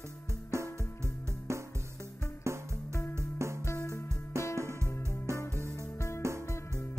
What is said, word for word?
(no speech)